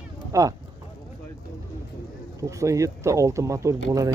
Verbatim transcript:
A. to'qson yetti olti motor bo'ladi.